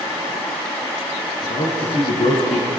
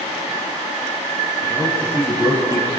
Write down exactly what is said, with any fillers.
I hope to see the growth people.